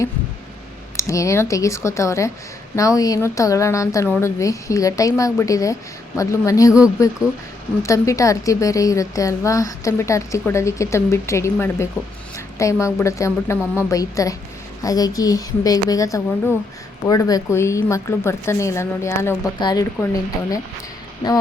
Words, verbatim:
ಏನೇನೋ ತೆಗಿಸ್ಕೊತವ್ರೆ. ನಾವು ಏನೋ ತಗೊಳ್ಳೋಣ ಅಂತ ನೋಡಿದ್ವಿ. ಈಗ ಟೈಮ್ ಆಗಿಬಿಟ್ಟಿದೆ, ಮೊದಲು ಮನೆಗೆ ಹೋಗಬೇಕು. ತಂಬಿಟ್ಟು ಆರತಿ ಬೇರೆ ಇರುತ್ತೆ ಅಲ್ವಾ, ತಂಬಿಟ್ಟು ಆರತಿ ಕೊಡೋದಕ್ಕೆ ತಂಬಿಟ್ಟು ರೆಡಿ ಮಾಡಬೇಕು. ಟೈಮ್ ಆಗಿಬಿಡುತ್ತೆ ಅಂದ್ಬಿಟ್ಟು ನಮ್ಮಮ್ಮ ಬೈತಾರೆ. ಹಾಗಾಗಿ ಬೇಗ ಬೇಗ ತಗೊಂಡು ಓಡಬೇಕು. ಈ ಮಕ್ಕಳು ಬರ್ತಾನೆ ಇಲ್ಲ ನೋಡಿ, ಅಲ್ಲಿ ಒಬ್ಬ ಕಾರ್ ಹಿಡ್ಕೊಂಡು ನಿಂತವನೆ.